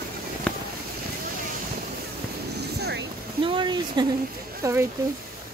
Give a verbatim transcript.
Sorry. No worries. Sorry too.